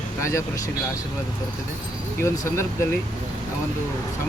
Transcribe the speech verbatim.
ರಾಜ ಪ್ರಶಸ್ತಿಗಳ ಆಶೀರ್ವಾದ ಬರುತ್ತದೆ. ಈ ಒಂದು ಸಂದರ್ಭದಲ್ಲಿ ಒಂದು